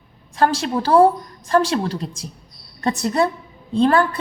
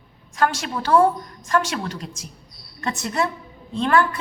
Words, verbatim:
삼십오 도, 삼십오 도겠지. 그러니까 지금 이만큼